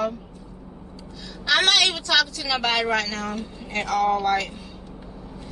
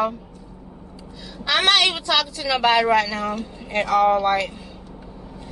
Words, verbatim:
I'm not even talking to nobody right now at all. Like,